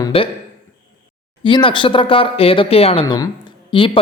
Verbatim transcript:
ഉണ്ട്. ഈ നക്ഷത്രക്കാർ ഏതൊക്കെയാണെന്നും ഈ